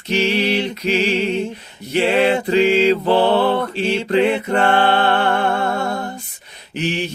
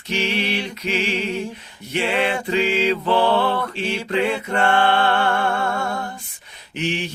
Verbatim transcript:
скільки є тривог і прикрас. І